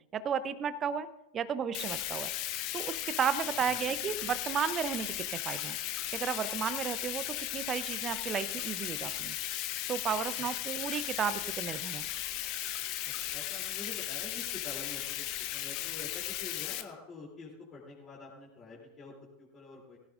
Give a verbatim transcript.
या तो अतीत में अटका हुआ है या तो भविष्य में अटका हुआ है। तो उस किताब में बताया गया है कि वर्तमान में रहने के कितने फ़ायदे हैं, कि अगर आप वर्तमान में रहते हो तो कितनी सारी चीज़ें आपकी लाइफ में ईज़ी हो जाती हैं। तो पावर ऑफ नाउ पूरी किताब इसी पे निर्भर है। वैसे आपने मुझे बताया कि इस किताब में ऐसा कुछ लिखा है, तो ऐसा कुछ हुआ आपको कि उसको पढ़ने के बाद आपने ट्राई भी किया हो खुद के ऊपर और कोई